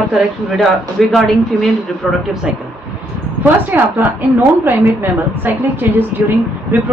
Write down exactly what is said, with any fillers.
Correct regarding female reproductive cycle. First है आपका in non primate mammal cyclic changes during